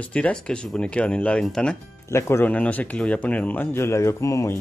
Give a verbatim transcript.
Los tiras que se supone que van en la ventana. La corona no sé qué le voy a poner más. Yo la veo como muy